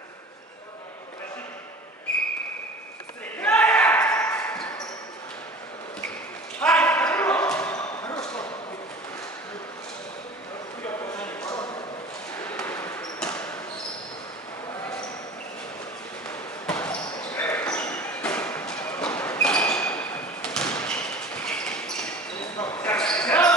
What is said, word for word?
Go.